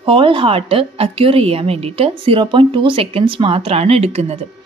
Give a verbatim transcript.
Whole heart acquire ചെയ്യാൻ വേണ്ടിയിട്ട് zero point two seconds മാത്രമാണ് എടുക്കുന്നത്.